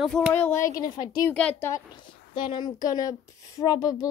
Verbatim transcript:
for Royal Egg, and if I do get that, then I'm gonna probably